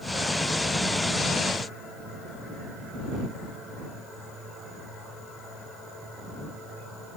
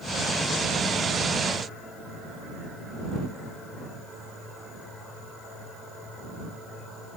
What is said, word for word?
(no speech)